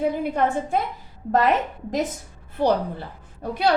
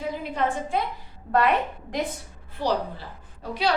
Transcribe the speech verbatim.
Value निकाल सकते हैं बाय दिस फॉर्मूला, ओके।